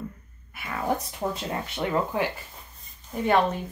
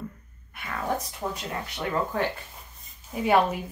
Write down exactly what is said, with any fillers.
how? Let's torch it actually real quick. Maybe I'll leave